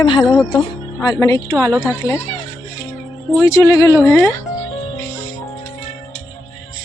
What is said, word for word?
ভালো হতো, মানে একটু আলো থাকলে। ওই চলে গেল। হ্যাঁ